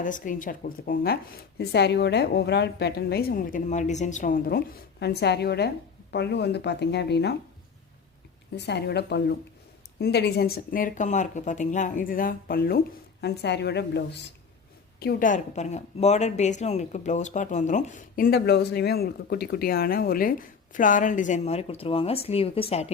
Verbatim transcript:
அதை ஸ்க்ரீன்ஷாட் கொடுத்துக்கோங்க. இது சாரியோட ஓவரால் பேட்டர்ன் வைஸ் உங்களுக்கு இந்த மாதிரி டிசைன்ஸ்லாம் வந்துடும். அண்ட் சாரியோட பல்லு வந்து பார்த்திங்க அப்படின்னா இது சாரியோட பல்லு. இந்த டிசைன்ஸ் நெருக்கமாக இருக்குது பார்த்தீங்களா, இதுதான் பல்லு. அண்ட் சாரியோட ப்ளவுஸ் க்யூட்டாக இருக்குது பாருங்கள். பார்டர் பேஸில் உங்களுக்கு ப்ளவுஸ் பார்ட் வந்துடும். இந்த ப்ளவுஸ்லேயுமே உங்களுக்கு குட்டி குட்டியான ஒரு ஃப்ளாரல் டிசைன் மாதிரி கொடுத்துருவாங்க. ஸ்லீவுக்கு சாட்டின்